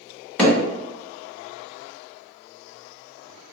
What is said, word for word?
(no speech)